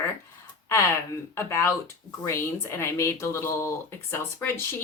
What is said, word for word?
um, about grains, and I made the little Excel spreadsheet